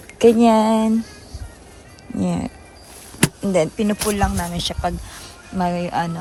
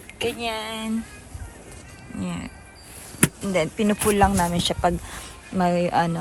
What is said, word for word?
Ganyan. Yeah. And then, pinupul lang namin siya pag may ano,